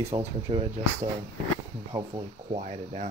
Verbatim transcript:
filter to it just to hopefully quiet it down.